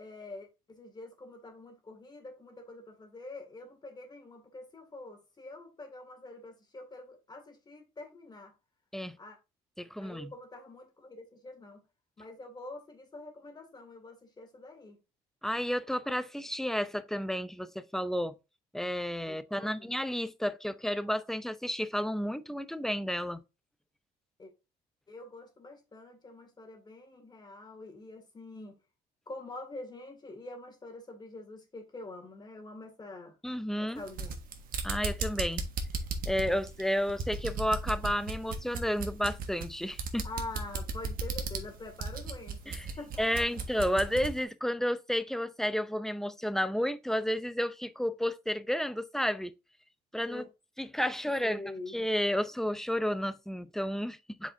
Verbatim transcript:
É, esses dias, como eu estava muito corrida, com muita coisa para fazer, eu não peguei nenhuma, porque se eu for, se eu pegar uma série para assistir, eu quero assistir e terminar. É, sei como é. Aí, como eu estava muito corrida esses dias, não. Mas eu vou seguir sua recomendação, eu vou assistir essa daí. Aí eu tô para assistir essa também que você falou. É, tá na minha lista, porque eu quero bastante assistir. Falam muito, muito bem dela. Eu gosto bastante, é uma história bem real e, e, assim, comove a gente, e é uma história sobre Jesus que, que eu amo, né? Eu amo essa, uhum. essa linha. Ah, eu também. É, eu, eu sei que eu vou acabar me emocionando bastante. Ah, pode ter certeza, prepara os lenços. É, então, às vezes, quando eu sei que é uma série eu vou me emocionar muito, às vezes eu fico postergando, sabe? Pra não ficar chorando, porque eu sou chorona, assim, então fico